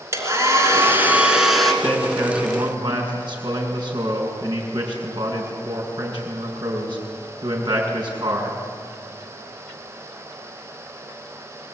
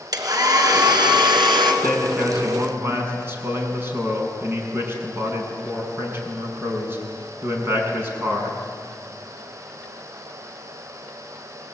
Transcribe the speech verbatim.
Then he dug the old mounds, filling the soil, beneath which the body of the poor Frenchman reposed, he went back to his car.